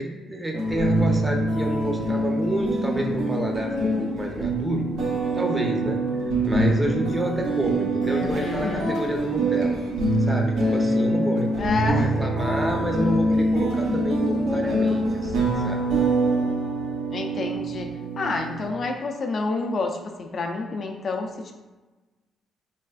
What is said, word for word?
Eh, tem água assada que eu não gostava muito, talvez meu paladar ficou um pouco mais maduro, talvez, né? Mas hoje em dia eu até como, entendeu? Então ele tá na categoria do Nutella, sabe? Tipo assim, eu não vou reclamar, mas eu não vou querer colocar também voluntariamente, assim, sabe? Entendi. Ah, então não é que você não gosta, tipo assim, pra mim pimentão, se tipo,